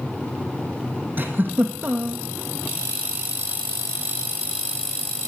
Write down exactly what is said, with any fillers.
(no speech)